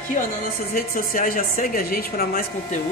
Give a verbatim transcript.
Aqui ó, nas nossas redes sociais, já segue a gente para mais conteúdo.